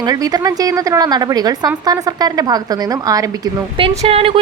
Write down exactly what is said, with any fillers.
വിതരണം ചെയ്യുന്നതിനുള്ള നടപടികൾ സംസ്ഥാന സർക്കാരിന്റെ ഭാഗത്തു നിന്നും ആരംഭിക്കുന്നു. പെൻഷൻ